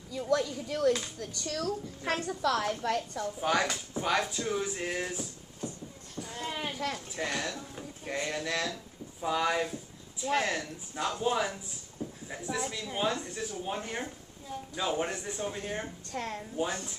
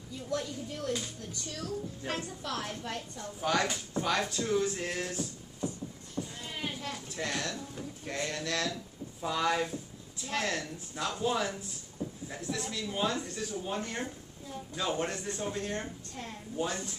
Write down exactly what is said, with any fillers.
you, what you could do is the two yep. times the five by itself. Five, five twos is ten. Ten. Okay, and then five tens, one. Not ones. Does this mean one? Is this a one here? No. No. What is this over here? Ten. One